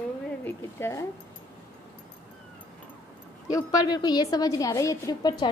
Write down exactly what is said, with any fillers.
Baby guitar. ये ऊपर मेरे को ये समझ नहीं आ रहा है ये तेरे ऊपर चढ़